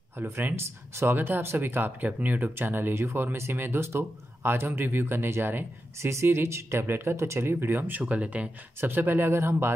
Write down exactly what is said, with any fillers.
Hello friends, स्वागत है आप सभी का आपके अपने यूट्यूब चैनल एजू फार्मेसी में। दोस्तों आज हम रिव्यू करने जा रहे हैं सीसी रिच टैबलेट का, तो चलिए वीडियो हम शुरू कर लेते हैं। सबसे पहले अगर हम बात